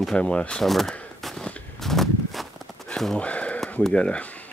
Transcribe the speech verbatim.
sometime last summer. So we got a